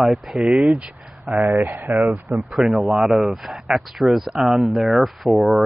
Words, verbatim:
my page. I have been putting a lot of extras on there for